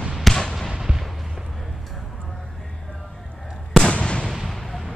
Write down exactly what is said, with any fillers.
(no speech)